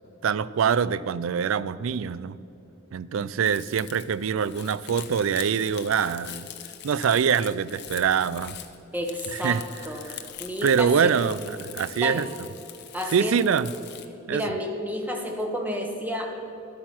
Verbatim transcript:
están los cuadros de cuando éramos niños, ¿no? Entonces, siempre que miro alguna foto de ahí, digo, ah, no sabías lo que te esperaba. Exacto. Mi Pero hija se... bueno, así es Dale, esto. Sí, así sí, es. no. Mira, Eso. mi, mi hija hace poco me decía,